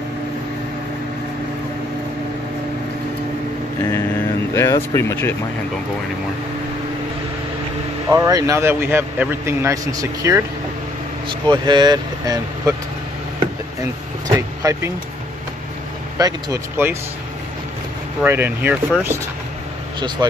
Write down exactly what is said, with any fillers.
And yeah, that's pretty much it. My hand don't go anymore. All right, now that we have everything nice and secured, let's go ahead and put the intake piping back into its place. Right in here first, just like